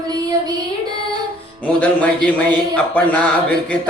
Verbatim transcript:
வீடு முதல் மகிமை அப்பனாவிற்கு